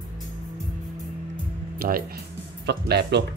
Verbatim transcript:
Đấy, rất đẹp luôn.